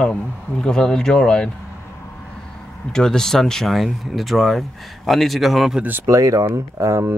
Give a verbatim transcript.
Um, we can go for a little joyride. Enjoy the sunshine in the drive. I need to go home and put this blade on. Um,